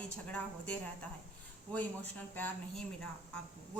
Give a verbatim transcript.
झगड़ा होते रहता है, वो इमोशनल प्यार नहीं मिला आपको।